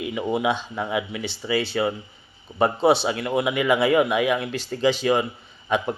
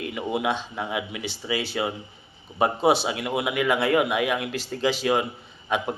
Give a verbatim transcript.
inuuna ng administration. Bagkos, ang inuuna nila ngayon ay ang investigasyon at pag